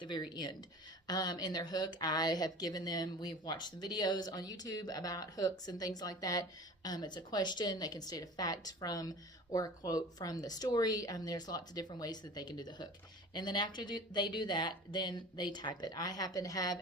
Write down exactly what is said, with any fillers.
the very end. Um, and their hook, I have given them, we've watched some videos on YouTube about hooks and things like that. Um, it's a question, they can state a fact from, or a quote from the story. Um, there's lots of different ways that they can do the hook. And then after do, they do that, then they type it. I happen to have